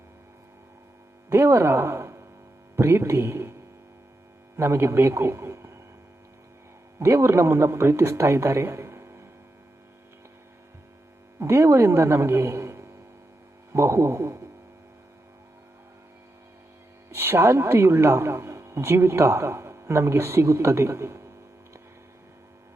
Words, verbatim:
ದೇವರ ಪ್ರೀತಿ ನಮಗೆ ಬೇಕು. ದೇವರು ನಮ್ಮನ್ನು ಪ್ರೀತಿಸ್ತಾ ಇದ್ದಾರೆ. ದೇವರಿಂದ ನಮಗೆ ಬಹು ಶಾಂತಿಯುಳ್ಳ ಜೀವಿತ ನಮಗೆ ಸಿಗುತ್ತದೆ.